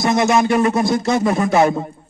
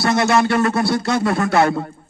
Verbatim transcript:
Sangal dan kan lukan sit kat me front time